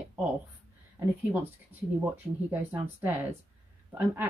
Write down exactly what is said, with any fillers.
it off, and if he wants to continue watching he goes downstairs. But I'm